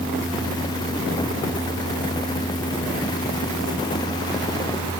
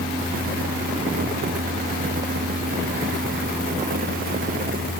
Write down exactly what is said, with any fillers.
(no speech)